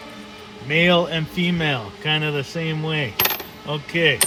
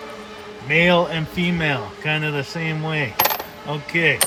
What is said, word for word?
Male and female, kind of the same way. Okay.